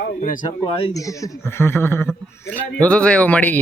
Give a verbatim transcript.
અને છક્કો આવી ગયો તો તો એવો મળી ગયો.